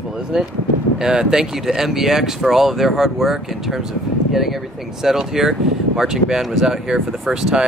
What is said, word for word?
Isn't it? Uh, thank you to M B X for all of their hard work in terms of getting everything settled here. Marching band was out here for the first time